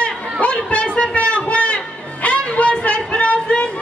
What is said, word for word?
und besser